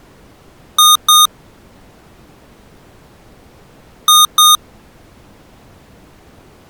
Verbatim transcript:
(no speech)